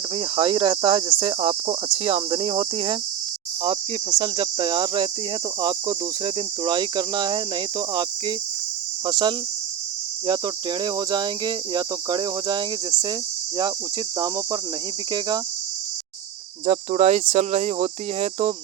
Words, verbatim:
भी हाई रहता है, जिससे आपको अच्छी आमदनी होती है। आपकी फसल जब तैयार रहती है तो आपको दूसरे दिन तुड़ाई करना है, नहीं तो आपकी फसल या तो टेढ़े हो जाएंगे या तो कड़े हो जाएंगे, जिससे यह उचित दामों पर नहीं बिकेगा। जब तुड़ाई चल रही होती है तो